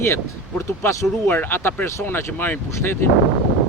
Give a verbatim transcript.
jetë për të pasuruar ata persona që marrin pushtetin.